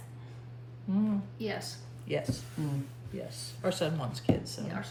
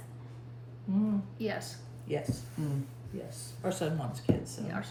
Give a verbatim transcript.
Mm. Yes. Yes. Mm. Yes. Our son wants kids. So. Yeah, our